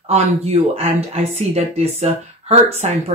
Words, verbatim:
on you. And I see that this uh, hurt sign